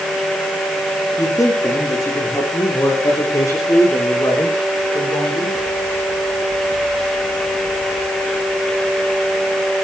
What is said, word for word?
You think then that you can help me more efficaciously than your brother? Said John Dee.